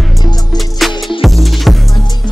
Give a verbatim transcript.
(no speech)